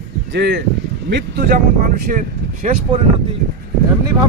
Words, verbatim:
যে মৃত্যু যেমন মানুষের শেষ পরিণতি, এমনিভাবে